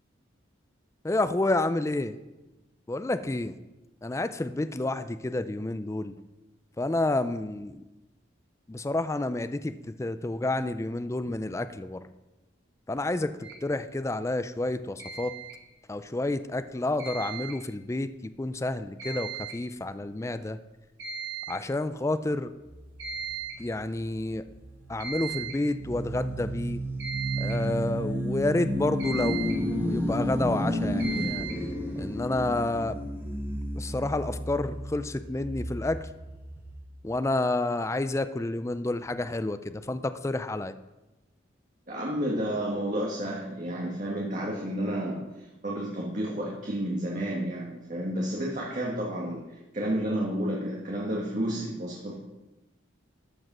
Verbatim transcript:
ايه يا اخويا عامل ايه؟ بقول لك ايه، انا قاعد في البيت لوحدي كده اليومين دول. فانا م- بصراحه انا معدتي بتوجعني اليومين دول من الاكل بره. فانا عايزك تقترح كده عليا شويه وصفات او شويه اكل اقدر اعمله في البيت يكون سهل كده وخفيف على المعده، عشان خاطر يعني اعمله في البيت واتغدى بيه. آه ويا ريت برضو لو يبقى غدا وعشاء يعني. آه، ان انا الصراحة الافكار خلصت مني في الاكل، وانا عايز اكل اليومين دول حاجة حلوة كده، فانت اقترح عليا. يا عم ده موضوع سهل يعني فاهم. انت عارف ان انا راجل طبيخ واكيل من زمان يعني فاهم. بس هتدفع كام؟ طبعا الكلام اللي انا هقوله لك ده الكلام ده بفلوس الوصفات دي.